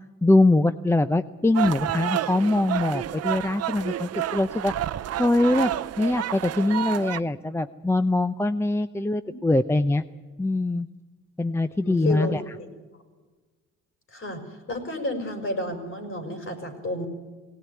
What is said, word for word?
ดูหมูกระ เราแบบว่าปิ้งหมูกระทะพร้อมมองหมอกไปด้วยได้คือมันเป็นความรู้สึกที่เรารู้สึกว่าเฮ้ยแบบไม่อยากไปจากที่นี่เลยอะอยากจะแบบนอนมองก้อนเมฆเรื่อยๆไปเปื่อยๆไปอย่างเงี้ยอืมเป็นอะไรที่ดีโอเคมากเลยค่ะเลยค่ะแล้วการเดินทางไปดอยม่อนงอนเนี่ยค่ะจากตัว